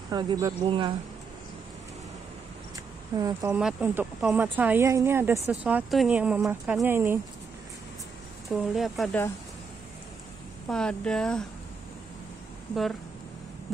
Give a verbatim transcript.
lagi berbunga. Nah, tomat, untuk tomat saya ini ada sesuatu nih yang memakannya ini. Tuh lihat pada pada ber